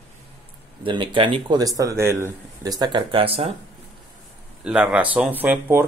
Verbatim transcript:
del mecánico de esta, del, de esta carcasa. La razón fue por